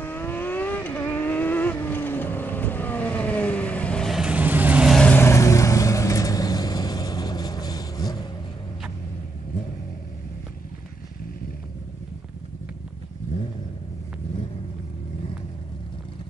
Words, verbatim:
(no speech)